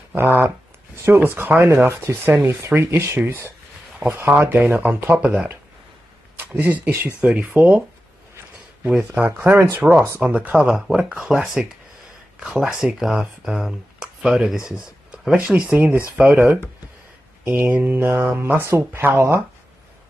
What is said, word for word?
Uh, Stuart was kind enough to send me three issues of Hardgainer on top of that. This is issue thirty-four with uh, Clarence Ross on the cover. What a classic, classic uh, um, photo this is. I've actually seen this photo in uh, Muscle Power